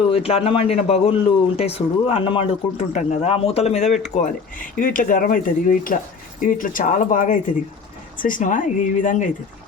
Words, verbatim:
ఇట్లా అన్నం వండిన బగోన్లు ఉంటాయి చూడు, అన్నం వండుకుంటుంటాం కదా, ఆ మూతల మీద పెట్టుకోవాలి. ఇవి ఇట్లా గరం అవుతుంది, ఇవి ఇట్లా ఇవి ఇట్లా చాలా బాగా అవుతుంది. చూసినావా, ఇవి ఈ విధంగా అవుతుంది.